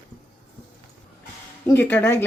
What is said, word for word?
இங்கே கடாயில்